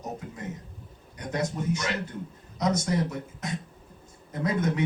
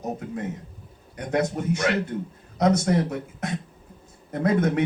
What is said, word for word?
open man. And that's what he right. should do. I understand, but, and maybe the media